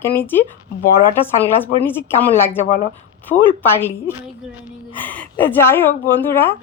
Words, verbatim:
নিয়েছি, বড় একটা সানগ্লাস পরে নিয়েছি। কেমন লাগছে বলো? ফুল পাগলি। তো যাই হোক বন্ধুরা,